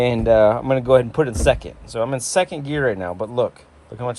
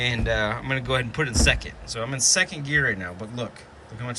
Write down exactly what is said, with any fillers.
And uh, I'm going to go ahead and put it in second. So I'm in second gear right now, but look. Look how much